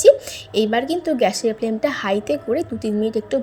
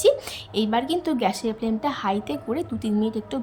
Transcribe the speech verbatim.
এইবার কিন্তু গ্যাসের ফ্লেমটা হাইতে করে দু তিন মিনিট একটু